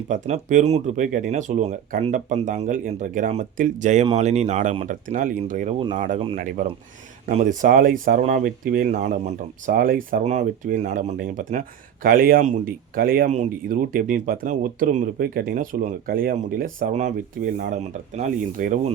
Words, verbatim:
பார்த்தீங்கன்னா பெருங்குன்று போய் கேட்டிங்கன்னா சொல்லுவாங்க. கண்டப்பந்தாங்கல் என்ற கிராமத்தில் ஜெயமாலினி நாடக மன்றத்தினால் இன்று இரவு நாடகம் நடைபெறும். நமது சாலை சரவணா வெற்றிவேல் நாடகமன்றம் சாலை சரவணா வெற்றிவேல் நாடகமன்றம் பார்த்தீங்கன்னா கலையாமூண்டி கலையாமூண்டி இது ரூட் எப்படின்னு பார்த்தீங்கன்னா உத்தரமூர் போய் கேட்டிங்கன்னா சொல்லுவாங்க. கலையாமூண்டியில் சரவணா வெற்றிவேல் நாடகமன்றத்தினால் இன்று இரவு